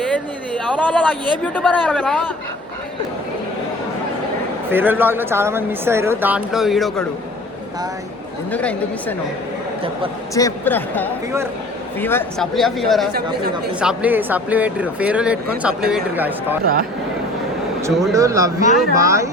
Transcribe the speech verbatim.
ఏంది ఇది అవలా ఏ యూట్యూబర్ అయ్యారా ఫేర్వెల్ బ్లాగ్ లో చాలా మంది మిస్ అయ్యారు దాంట్లో వీడొకడు ఎందుకురా ఎందుకు మిస్ అయినావు చెప్పరా చెప్పరా fever fever supply ఫీవరా supply supply పెట్టిరు ఫేర్వెల్ పెట్టుకొని సప్లీ పెట్టిరు గాయస్ చూడు లవ్ యూ బాయ్